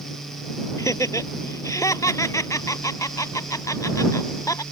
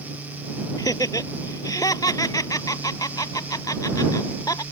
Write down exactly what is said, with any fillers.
(no speech)